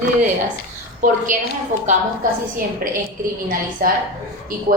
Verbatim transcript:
ideas, ¿por qué nos enfocamos casi siempre en criminalizar y